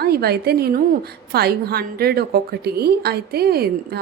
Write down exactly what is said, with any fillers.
ఇవైతే నేను five hundred ఒక్కొక్కటి అయితే